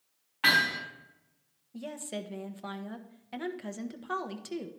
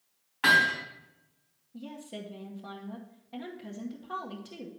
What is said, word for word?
Yes, said Van, flying up, and I'm cousin to Polly, too.